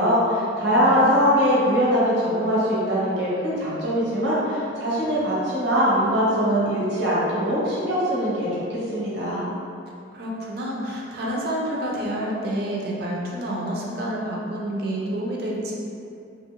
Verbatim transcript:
다양한 상황에 유연하게 적응할 수 있다는 게 큰 장점이지만 자신의 가치나 민감성은 잃지 않도록 신경 쓰는 게 좋겠습니다. 그렇구나. 다른 사람들과 대화할 때 내 말투나 언어 습관을 바꾸는 게 도움이 될지